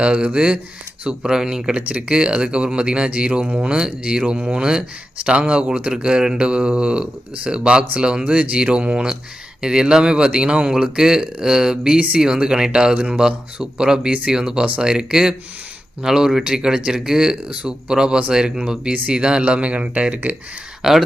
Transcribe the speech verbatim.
ஆகுது. சூப்பராக வின்னிங் கிடச்சிருக்கு. அதுக்கப்புறம் பார்த்திங்கன்னா ஜீரோ மூணு ஜீரோ மூணு ஸ்ட்ராங்காக கொடுத்துருக்க ரெண்டு பாக்ஸில் வந்து ஜீரோ மூணு இது எல்லாமே பார்த்திங்கன்னா உங்களுக்கு பிசி வந்து கனெக்ட் ஆகுதுன்பா. சூப்பராக பிசி வந்து பாஸ் ஆகிருக்கு. நல்ல ஒரு வெற்றி கிடச்சிருக்கு. சூப்பராக பாஸ் ஆகிருக்கு. நம்ம பிசி தான் எல்லாமே கனெக்ட் ஆகிருக்கு. அடுத்து